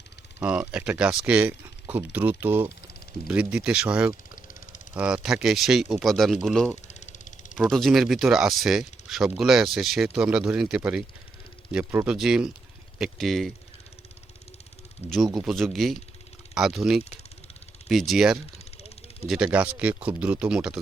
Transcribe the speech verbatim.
একটা গাছকে খুব দ্রুত বৃদ্ধিতে সহায়ক থাকে সেই উপাদানগুলো প্রোটোজিমের ভিতরে আছে, সবগুলোই আছে, সেহেতু আমরা ধরে নিতে পারি যে প্রোটোজিম একটি যুগ উপযোগী আধুনিক পিজিআর, যেটা গাছকে খুব দ্রুত মোটাতে